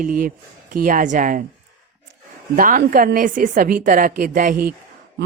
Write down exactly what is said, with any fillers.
लिए किया जाए। दान करने से सभी तरह के दैहिक